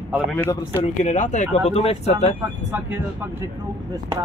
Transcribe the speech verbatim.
Ale vy mi to prostě ruky nedáte, jako potom je chcete. Pak, pak, pak řeknou ve